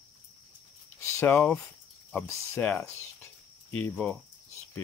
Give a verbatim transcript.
self-obsessed evil spirit.